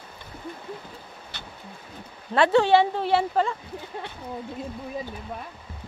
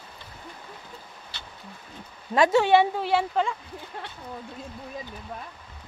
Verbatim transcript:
Na duyan-duyan pala. Oh, duyan-duyan, di ba?